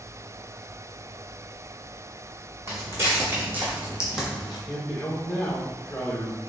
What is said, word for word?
Can't get home now, Charlie.